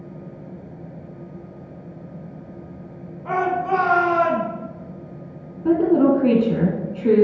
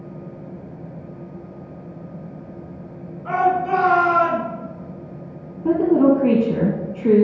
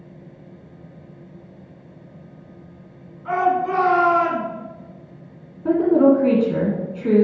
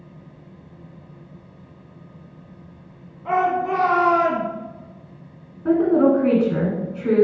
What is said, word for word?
Like a little creature, true